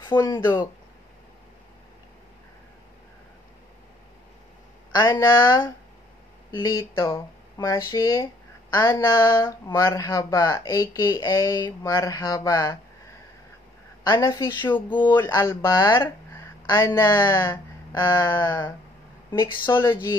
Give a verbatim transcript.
Funduk. Ana lito. Mashi. Ana marhaba. aka marhaba. Ana fi shugul albar. Ana uh, mixology.